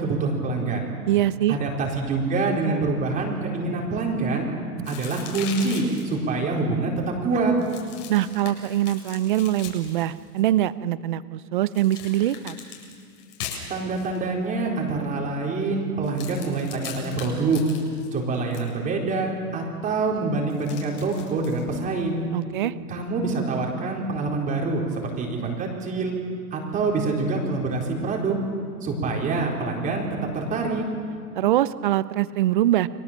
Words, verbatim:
kebutuhan pelanggan. Iya sih. Adaptasi juga dengan perubahan keinginan pelanggan adalah kunci supaya hubungan tetap kuat. Nah, kalau keinginan pelanggan mulai berubah, ada nggak tanda-tanda khusus yang bisa dilihat? Tanda-tandanya antara lain pelanggan mulai tanya-tanya produk, coba layanan berbeda, atau membanding-bandingkan toko dengan pesaing. Oke. Kamu bisa tawarkan pengalaman baru seperti event kecil, atau bisa juga kolaborasi produk supaya pelanggan tetap tertarik. Terus kalau tren sering berubah,